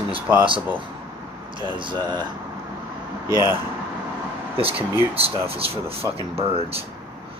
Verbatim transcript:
as possible, because uh, yeah, this commute stuff is for the fucking birds.